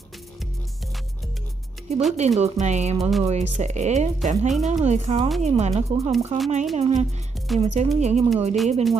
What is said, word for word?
Cái bước đi ngược này mọi người sẽ cảm thấy nó hơi khó, nhưng mà nó cũng không khó mấy đâu ha. Nhưng mà sẽ hướng dẫn cho mọi người đi ở bên ngoài